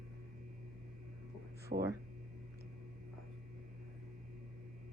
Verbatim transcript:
four.